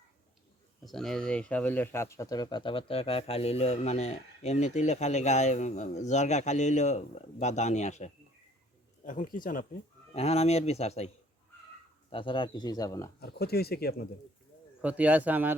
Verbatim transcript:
এই যে এইসব হইলো সাত সতেরো কথাবার্তা খালি হইলো মানে এমনিতে হইলে খালি গায়ে জর্গা খালি হইলো বাধা নিয়ে আসে। এখন কি চান আপনি? এখন আমি এর বিচার চাই, তাছাড়া আর কিছুই চাবো না। আর ক্ষতি হয়েছে কি আপনাদের? ক্ষতি হয়েছে আমার